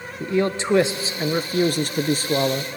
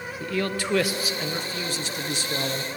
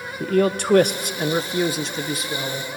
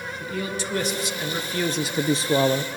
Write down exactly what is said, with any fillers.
The eel twists and refuses to be swallowed.